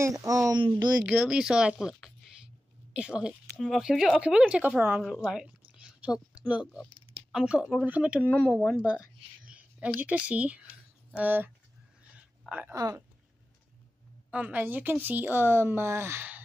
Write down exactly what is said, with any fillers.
um doing goodly. So like, look, if okay, okay, okay, we're gonna take off our arms, right? So look, I'm we're gonna come into the normal one, but as you can see, uh, I, um, um, as you can see, um, uh.